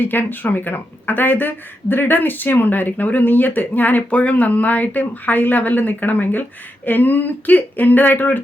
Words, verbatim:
ഇരിക്കാൻ ശ്രമിക്കണം. അതായത് ദൃഢനിശ്ചയം ഉണ്ടായിരിക്കണം, ഒരു നിയത്ത്. ഞാൻ എപ്പോഴും നന്നായിട്ട് ഹൈ ലെവലിൽ നിൽക്കണമെങ്കിൽ എനിക്ക് എൻ്റേതായിട്ടുള്ളൊരു